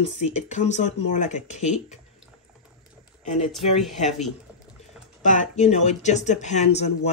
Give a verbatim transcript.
See, it comes out more like a cake, and it's very heavy. But, you know, it just depends on what